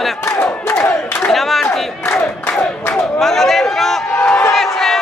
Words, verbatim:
in avanti, palla dentro.